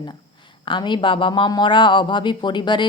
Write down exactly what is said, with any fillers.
না। আমি বাবা মা মরা অভাবী পরিবারের